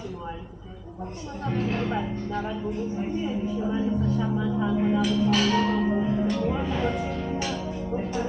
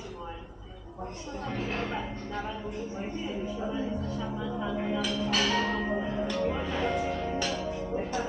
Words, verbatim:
nawet może znajdziemy się, ale to sama